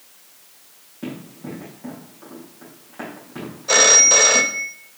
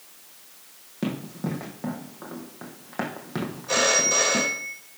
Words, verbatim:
(no speech)